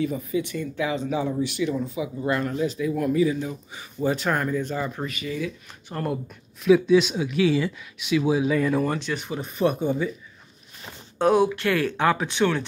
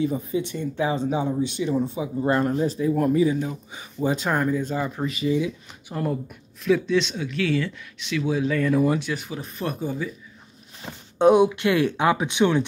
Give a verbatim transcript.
leave a fifteen thousand dollar receipt on the fucking ground unless they want me to know what time it is. I appreciate it. So I'm going to flip this again, see what it's laying on just for the fuck of it. Okay, opportunity.